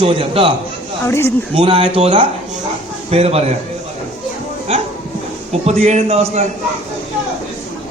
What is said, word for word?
ചോദ്യം കേട്ടോ. മൂന്നായത്തോത പേര് പറയാം. മുപ്പത്തിയേഴിന്റെ അവസ്ഥ